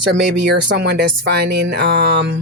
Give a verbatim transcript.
So maybe you're someone that's finding um,